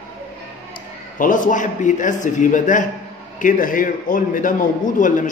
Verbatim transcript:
خلاص واحد بيتأسف، يبقى ده كده هير اولم ده موجود ولا مش